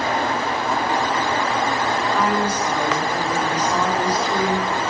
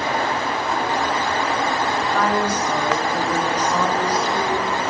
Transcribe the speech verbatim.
I